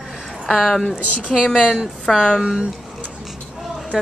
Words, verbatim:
Um, she came in from